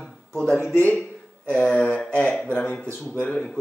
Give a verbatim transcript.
Un po' da l'idea, eh, è veramente super.